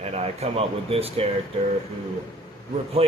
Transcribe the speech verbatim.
and I come up with this character who replaces